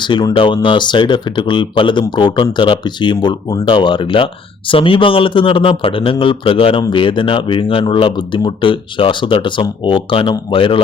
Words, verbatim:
ചികിത്സയിലുണ്ടാവുന്ന side എഫക്റ്റുകളിൽ പലതും proton therapy ചെയ്യുമ്പോൾ ഉണ്ടാവാറില്ല. സമീപകാലത്ത് നടന്ന പഠനങ്ങൾ പ്രകാരം വേദന, വിഴുങ്ങാനുള്ള ബുദ്ധിമുട്ട്, ശ്വാസതടസ്സം, ഓക്കാനം, വയറിളക്കം